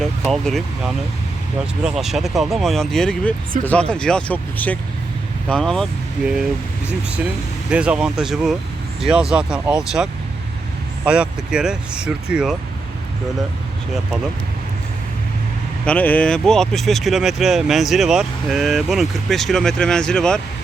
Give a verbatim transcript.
Kaldırayım yani, gerçi biraz aşağıda kaldı ama yani diğeri gibi Sürtün zaten yani. Cihaz çok yüksek yani, ama e, bizimkisinin dezavantajı bu. Cihaz zaten alçak, ayaklık yere sürtüyor. Böyle şey yapalım. Yani e, bu altmış beş kilometre menzili var. E, bunun kırk beş kilometre menzili var.